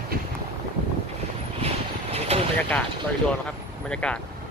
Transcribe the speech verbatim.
นี่ก็เป็นบรรยากาศโดยรวมนะครับบรรยากาศ